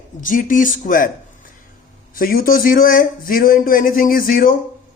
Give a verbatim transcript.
G T square. So u तो zero है, zero into anything is zero,